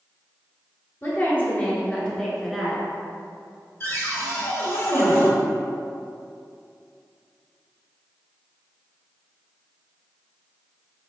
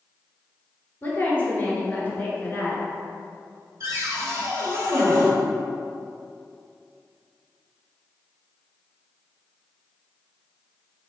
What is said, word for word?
Lagarne's the man you've got to thank for that.